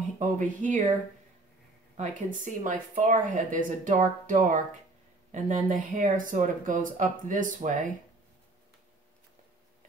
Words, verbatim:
over here, I can see my forehead. There's a dark, dark, and then the hair sort of goes up this way.